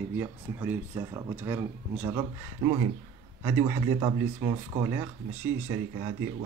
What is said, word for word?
سمحوا لي بزاف، راه بغيت غير نجرب. المهم هذه واحد ليطابليسمون سكولير ماشي شركه، هذه